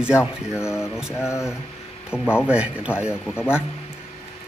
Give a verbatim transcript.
video thì nó sẽ thông báo về điện thoại của các bác.